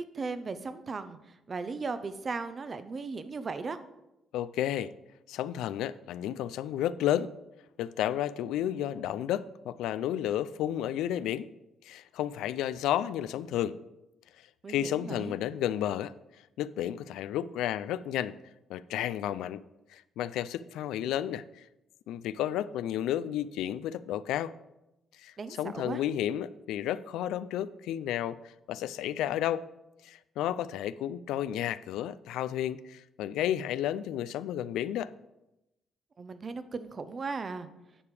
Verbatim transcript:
biết thêm về sóng thần và lý do vì sao nó lại nguy hiểm như vậy đó. Ok, sóng thần á, là những con sóng rất lớn, được tạo ra chủ yếu do động đất hoặc là núi lửa phun ở dưới đáy biển, không phải do gió như là sóng thường. Nguy Khi hiểm sóng thần mà vậy. đến gần bờ á, nước biển có thể rút ra rất nhanh và tràn vào mạnh, mang theo sức phá hủy lớn nè, vì có rất là nhiều nước di chuyển với tốc độ cao. Đáng Sóng sợ thần quá. nguy hiểm á, vì rất khó đoán trước khi nào và sẽ xảy ra ở đâu. Nó có thể cuốn trôi nhà cửa, tàu thuyền và gây hại lớn cho người sống ở gần biển đó. Ồ, mình thấy nó kinh khủng quá à.